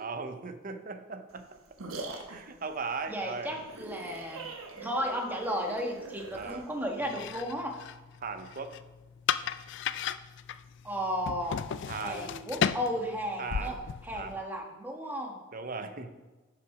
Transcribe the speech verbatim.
Ờ. Không phải. Vậy rồi. Chắc là thôi ông trả lời đi, chị là không có nghĩ ra được luôn á. Hàn Quốc. Ồ, Hàn Quốc. Ồ, Hàn. Hàn. Hàn là lạnh đúng không? Đúng rồi.